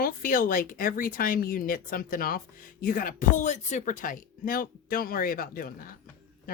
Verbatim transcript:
Don't feel like every time you knit something off, you gotta pull it super tight. Nope, don't worry about doing that.